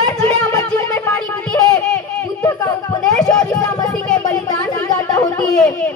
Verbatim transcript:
चिड़िया मस्जिद में पानी पीती है, बुद्ध का उपदेश और ईसा मसीह के बलिदान की गाथा होती है।